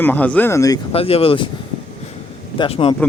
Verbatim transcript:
Магазини, нові кафе з'явилися. Теж можна